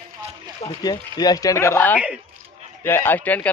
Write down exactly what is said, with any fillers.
देखिए ये स्टैंड कर रहा है, ये स्टैंड कर